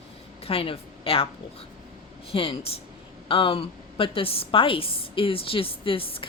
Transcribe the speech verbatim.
kind of apple hint. Um, but the spice is just this